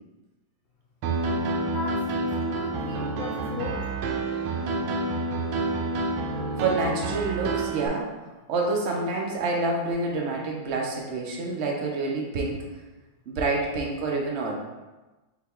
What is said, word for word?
For natural looks, yeah. Although sometimes I love doing a dramatic blush situation, like a really pink, bright pink, or even all.